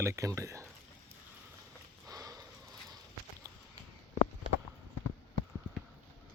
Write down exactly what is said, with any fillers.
വിലക്കുണ്ട്.